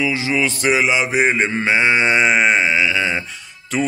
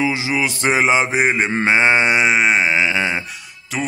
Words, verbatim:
Toujours se laver les mains.